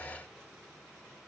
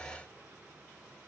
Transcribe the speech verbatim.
(no speech)